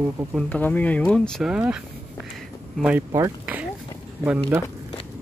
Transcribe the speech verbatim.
Pupunta kami ngayon sa may park banda.